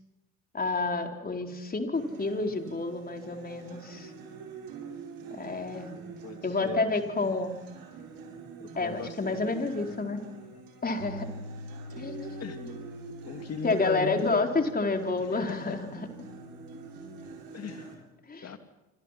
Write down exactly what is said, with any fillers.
Ah, uns cinco quilos de bolo, mais ou menos. É, eu Pode vou até ser. ver com. É, eu acho que é mais ou menos isso, né? Um Que a quilinho pra galera mim. gosta de comer bolo. Tá.